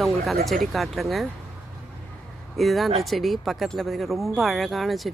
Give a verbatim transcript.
உங்களுக்கு அந்த செடி காட்டுறேங்க. இதுதான் அந்த செடி. பக்கத்தில் பார்த்தீங்கன்னா ரொம்ப அழகான செடி.